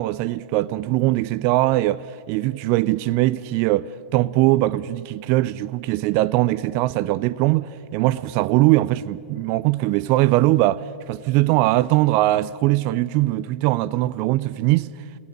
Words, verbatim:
heu, ça y est, tu dois attendre tout le round et cetera et heu et vu que tu joues avec des teammates qui, heu, tempo, bah, comme tu dis, qui clutch, du coup, qui essayent d'attendre et cetera, ça dure des plombes et moi, je trouve ça relou et en fait, je me me rends compte que mes soirées valo, bah, je passe plus de temps à attendre, à scroller sur YouTube, heu, Twitter en attendant que le round se finisse